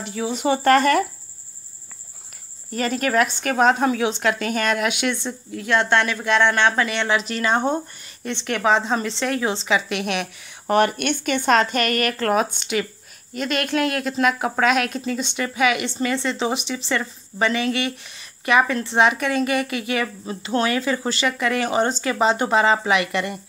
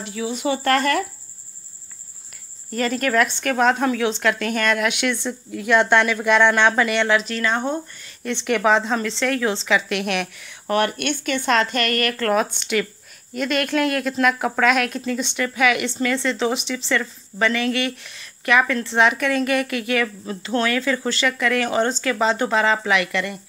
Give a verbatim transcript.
Use होता है, यानी कि वैक्स के बाद हम यूज़ करते हैं, रैशेज़ या दाने वगैरह ना बने, एलर्जी ना हो, इसके बाद हम इसे यूज़ करते हैं। और इसके साथ है ये क्लॉथ स्ट्रिप। ये देख लें ये कितना कपड़ा है, कितनी स्ट्रिप है, इसमें से दो स्ट्रिप सिर्फ बनेंगी। क्या आप इंतज़ार करेंगे कि ये धोएं, फिर खुशक करें और उसके बाद दोबारा अप्लाई करें?